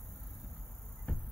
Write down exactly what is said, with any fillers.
(no speech)